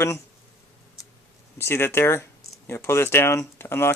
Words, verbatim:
You see that there? You pull this down to unlock.